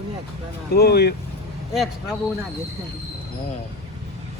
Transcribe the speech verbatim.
તો એક્સ્ટ્રા બહુ નાખે. હા